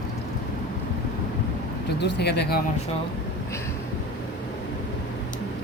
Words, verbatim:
একটু দূর থেকে দেখা আমার সব